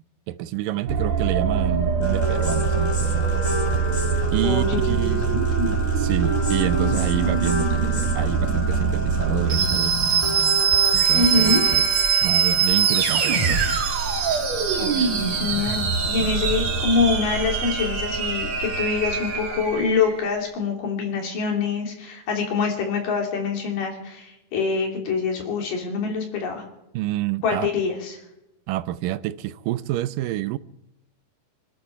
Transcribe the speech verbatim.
Específicamente creo que le llaman cumbia peruana. Y, y sí, y entonces ahí va viendo que hay bastantes sintetizadores y todo eso. Entonces, es, nada, bien, bien interesante. Y en ese, como una de las canciones así que tú digas un poco locas, como combinaciones, así como esta que me acabaste de mencionar, eh, que tú decías, uy, eso no me lo esperaba. Mm, ¿Cuál ah, dirías? ah, pues fíjate que justo de ese grupo